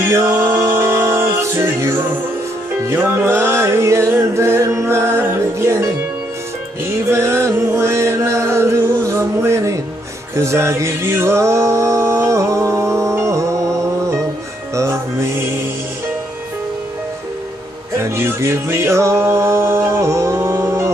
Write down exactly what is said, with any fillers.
Yours to you, you're my end and my beginning. Even when I lose, I'm winning, 'cause I give you all of me, and you give me all